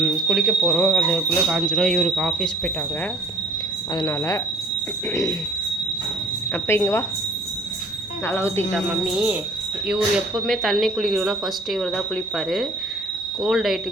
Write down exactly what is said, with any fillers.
குளிக்க போகிறோம். அதுக்குள்ளே காஞ்சிரும். இவருக்கு ஆஃபீஸ் போயிட்டாங்க, அதனால். அப்போ இங்கே வா, நல்லா ஊற்றிக்கிட்டா மம்மி. இவர் எப்போவுமே தண்ணி குளிக்கணும்னா ஃபஸ்ட்டு இவர் தான் குளிப்பார். கோல்டு ஆகிட்டு